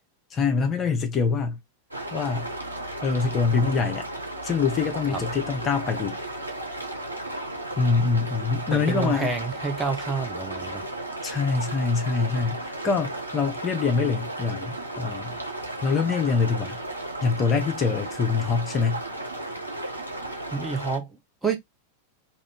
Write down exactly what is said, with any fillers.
ใช่มันทำให้เราเห็นสเกลว่าว่าเออสเกลมันเป็นใหญ่อะซึ่งลูฟี่ก็ต้องมีจุดที่ครับต้องก้าวไปอีกอืมอืมอืมเหมือนเป็นดังนั้นที่เรามา กำแพงให้ก้าวข้ามประมาณนี้ป่ะใช่ใช่ใช่ใช่ก็เราเรียบเรียงได้เลยอย่างเอ่อเราเริ่มเรียบเรียงเลยดีกว่าอย่างตัวแรกที่เจอเลยคือมีฮอคใช่ไหมมีฮอคเอ้ย